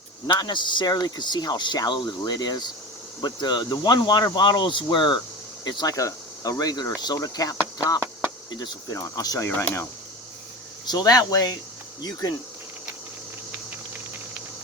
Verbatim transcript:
Not necessarily, because see how shallow the lid is? But the, the one water bottles where it's like a, a regular soda cap top, it just will fit on. I'll show you right now. So that way, you can